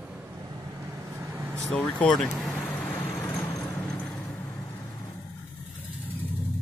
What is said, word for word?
Still recording.